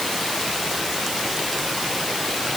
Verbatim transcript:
(no speech)